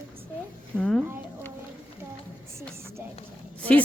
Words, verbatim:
Hmm? I ordered the sister cake.